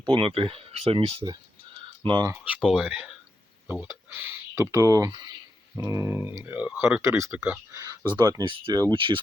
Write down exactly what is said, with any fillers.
заповнити все місце на шпалері. От. Тобто характеристика, здатність лучистки